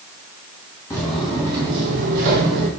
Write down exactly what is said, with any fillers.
(no speech)